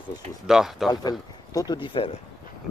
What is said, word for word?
sus. Da, da. Altfel, da. Totul diferă.